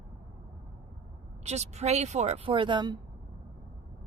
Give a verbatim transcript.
Just pray for it for them.